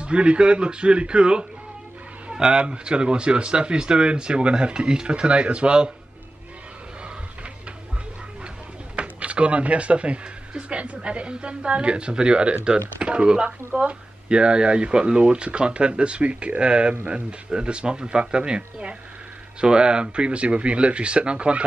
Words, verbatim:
Really good, looks really cool. Um, just gonna go and see what Stephanie's doing, see what we're gonna have to eat for tonight as well. What's going on here, Stephanie? Just getting some editing done, darling. Getting some video editing done. Cool. Black and go. Yeah, yeah, you've got loads of content this week um, and, and this month, in fact, haven't you? Yeah. So um, previously we've been literally sitting on content.